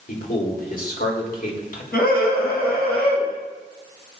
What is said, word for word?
He pulled his scarlet cape tight.